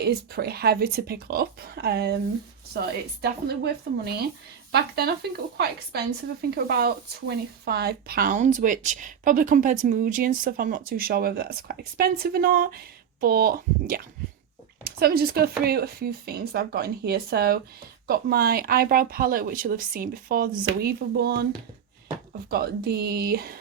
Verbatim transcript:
is pretty heavy to pick up, um so it's definitely worth the money. Back then I think it was quite expensive. I think it was about twenty-five pounds, which probably compared to Muji and stuff, I'm not too sure whether that's quite expensive or not, but yeah. So let me just go through a few things that I've got in here. So I've got my eyebrow palette, which you'll have seen before, the Zoeva one. I've got the